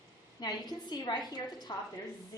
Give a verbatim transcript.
Now you can see right here at the top there's